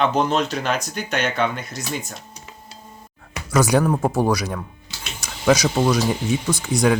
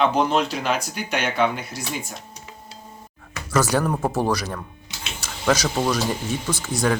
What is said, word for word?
або нуль тринадцять та яка в них різниця? Розглянемо по положенням. Перше положення – відпуск із